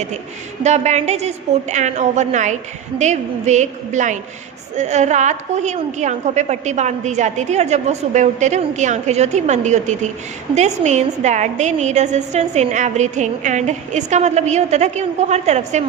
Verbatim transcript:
थे। The bandage is put and overnight they wake blind, रात को ही उनकी आंखों पे पट्टी बांध दी जाती थी और जब वो सुबह उठते थे उनकी आंखें जो थी बंदी होती थी। This means that they need assistance in everything, and इसका मतलब ये होता था कि उनको हर तरफ से